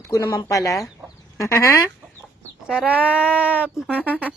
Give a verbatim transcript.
ko naman pala. Sarap!